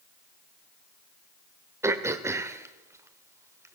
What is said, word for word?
(no speech)